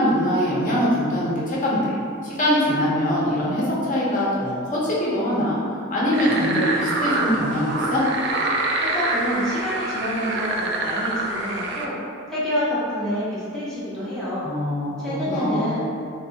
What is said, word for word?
문화에 영향을 준다는 게 체감돼. 시간이 지나면 이런 해석 차이가 더 커지기도 하나? 아니면 점점 비슷해지는 경향이 있어? 해석은 시간이 지나면서 더 다양해지기는 하고 세계화 덕분에 비슷해지기도 해요. 어, 그렇구나. 최근에는